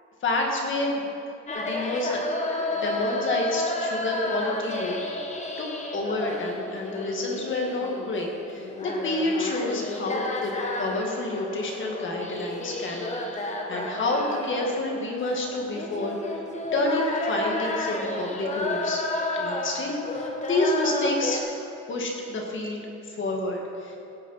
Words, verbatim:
Fats were demos- demonized, sugar quality milk took over, and, and the results were not great. That period shows how the powerful nutritional guidelines can be, and how the careful we must to before turning findings into public rules. And still, these mistakes pushed the field forward.